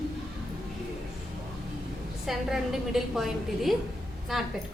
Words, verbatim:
Centre అండి middle point ఇది not పెట్టుకో.